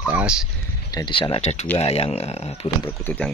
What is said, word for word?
atas, dan di sana ada dua yang uh, burung perkutut yang